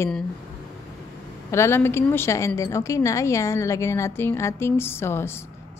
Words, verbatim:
Lalamigin mo siya and then okay na, ayan, lalagyan na natin yung ating sauce.